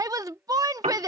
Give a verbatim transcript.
I was born for this!